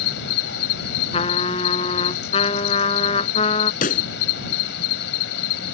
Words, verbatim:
(no speech)